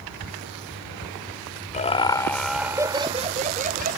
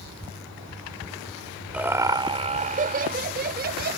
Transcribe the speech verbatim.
(no speech)